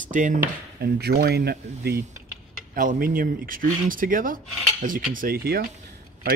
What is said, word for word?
extend and join the aluminium extrusions together, as you can see here.